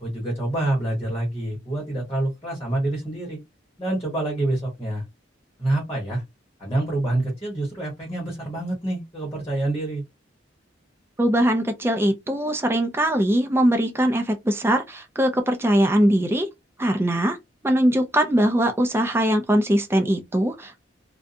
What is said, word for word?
Aku juga coba belajar lagi buat tidak terlalu keras sama diri sendiri dan coba lagi besoknya. Kenapa ya? Kadang perubahan kecil justru efeknya besar banget nih ke kepercayaan diri. Perubahan kecil itu seringkali memberikan efek besar ke kepercayaan diri karena menunjukkan bahwa usaha yang konsisten itu